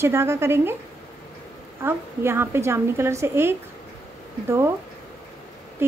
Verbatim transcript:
धागा करेंगे। अब यहाँ पे जामुनी कलर से एक, दो,